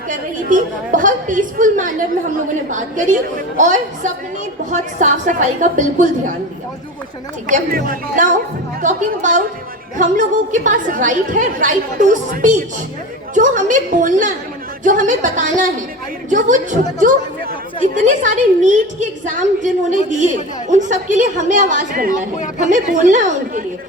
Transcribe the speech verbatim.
कर रही थी, बहुत पीसफुल मैनर में हम लोगों ने बात करी और सबने बहुत साफ सफाई का बिल्कुल ध्यान दिया। ठीक है, नाउ टॉकिंग अबाउट, हम लोगों के पास राइट है, राइट टू स्पीच, जो हमें बोलना है, जो हमें बताना है, जो वो जो इतने सारे नीट के एग्जाम जिन्होंने दिए उन सब के लिए हमें आवाज बनना है, हमें बोलना है उनके लिए।